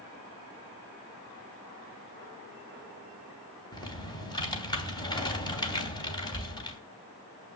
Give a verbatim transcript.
(no speech)